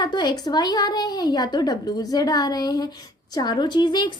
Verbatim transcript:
या तो x Y आ रहे हैं या तो डब्ल्यू जेड आ रहे हैं। चारों चीज़ें एक